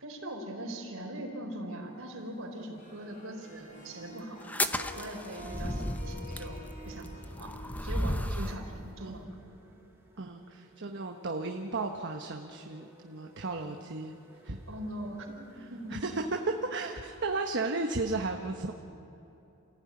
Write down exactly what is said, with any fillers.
但是我觉得旋律更重要。但是如果这首歌的歌词写的不好，我也会遇到心理情绪就不想听了，所以我经常听中文。嗯，就那种抖音爆款神曲，什么跳楼机。Oh no！ 但它旋律其实还不错。